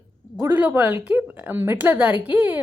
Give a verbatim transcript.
గుడి లోపలికి మెట్ల దారికి